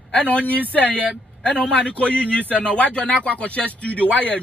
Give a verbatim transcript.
and on yin say and no man ko yin say no wa jo na akwa ko share studio why